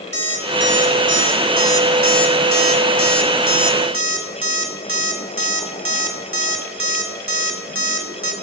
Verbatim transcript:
(no speech)